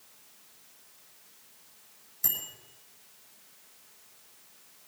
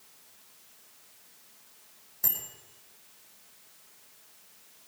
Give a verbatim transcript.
(no speech)